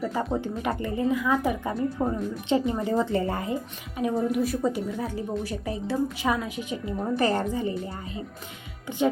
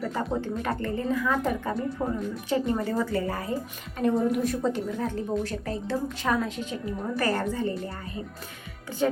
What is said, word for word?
आता कोथिंबीर टाकलेली आणि हा तडका मी फो चटणीमध्ये ओतलेला आहे आणि वरून थोडीशी कोथिंबीर घातली. बघू शकता एकदम छान अशी चटणी म्हणून तयार झालेली आहे. तर